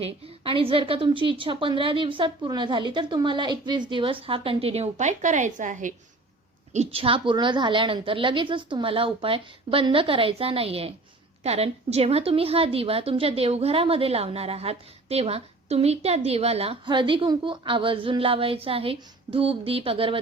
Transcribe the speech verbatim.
आणि जर का तुमची इच्छा पंधरा दिवसात पूर्ण झाली तर तुम्हाला एकवीस दिवस हा कंटिन्यू उपाय करायचा आहे. इच्छा पूर्ण झाल्यानंतर लगेचच तुम्हाला उपाय बंद करायचा नाहीये, कारण जेव्हा तुम्ही हा दिवा तुमच्या देवघरामध्ये लावणार आहात तेव्हा तुम्ही त्या देवाला हळदी कुंकू आवर्जून लावायचं आहे. धूप दीप अगरबत्ती